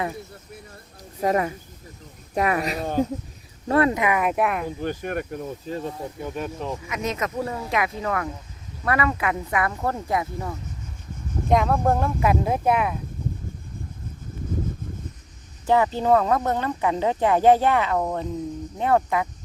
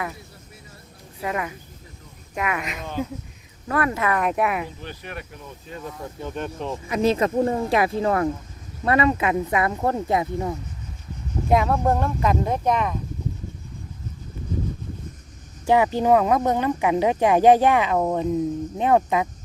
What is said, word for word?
สระจ้านอนทาจ้าอันนี้กับผู้นึงจ้าพี่น้องมาน้ำกันสามคนจ้าพี่น้องจ้ามาเบิ่งน้ำกันเด้อจ้าจ้าพี่น้องมาเบิ่งน้ำกันเด้อจ้าย่าย่าเอาแนวตัก